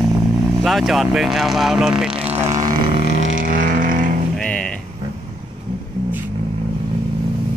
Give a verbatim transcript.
เราจอดเบิ่งเอาว่ารถเป็นอย่างไร